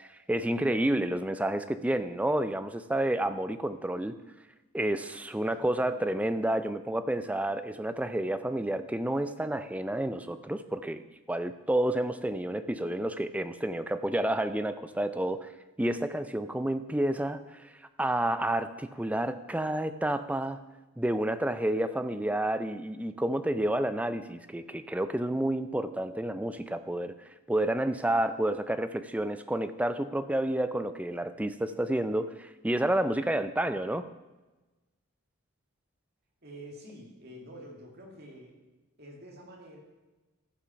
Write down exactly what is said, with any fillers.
Es increíble los mensajes que tienen, ¿no? Digamos, esta de amor y control es una cosa tremenda. Yo me pongo a pensar, es una tragedia familiar que no es tan ajena de nosotros, porque igual todos hemos tenido un episodio en los que hemos tenido que apoyar a alguien a costa de todo. Y esta canción, cómo empieza a, a articular cada etapa de una tragedia familiar y, y- y cómo te lleva al análisis, que, que creo que eso es muy importante en la música, poder, poder analizar, poder sacar reflexiones, conectar su propia vida con lo que el artista está haciendo. Y esa era la música de antaño, ¿no? Eh, sí, eh, no, yo, yo creo que es de esa manera